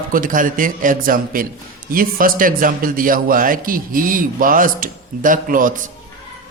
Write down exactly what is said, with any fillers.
आपको दिखा देते हैं एग्जाम्पल। ये फर्स्ट एग्जाम्पल दिया हुआ है कि ही वॉश्ड द क्लॉथ्स।